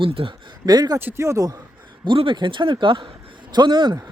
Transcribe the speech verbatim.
분들 매일같이 뛰어도 무릎에 괜찮을까? 저는